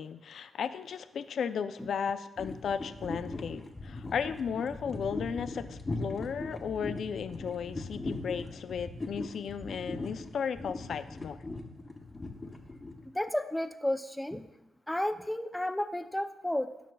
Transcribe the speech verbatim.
I can just picture those vast, untouched landscape. Are you more of a wilderness explorer or do you enjoy city breaks with museum and historical sites more? That's a great question. I think I'm a bit of both.